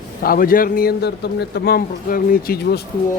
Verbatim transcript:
આ બજારની અંદર તમને તમામ પ્રકારની ચીજ વસ્તુઓ